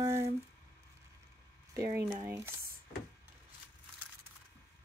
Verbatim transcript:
Very nice.